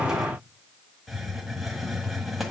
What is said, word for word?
(no speech)